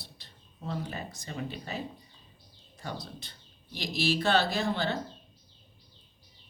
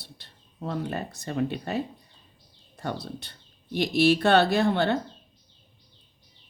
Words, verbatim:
One lakh seventy five thousand. ये ए का आ गया हमारा